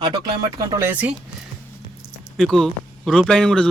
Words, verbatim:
auto climate control AC, మీకు రూప్ lining కూడా